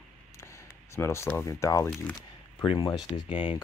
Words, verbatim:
It's Metal Slug Anthology. Pretty much this game